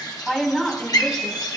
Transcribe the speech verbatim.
I am not in the kitchen.